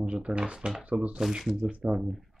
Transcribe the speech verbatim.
Może teraz tak, co dostaliśmy w zestawie?